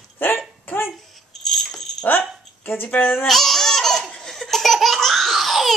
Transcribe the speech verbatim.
Throw it. Come on. Oh, gotta do better than that.